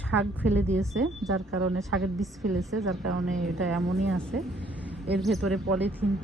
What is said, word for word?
শাক ফেলে দিয়েছে, যার কারণে শাকের বীজ ফেলেছে, যার কারণে এটা এমনই আছে। এর ভেতরে পলিথিন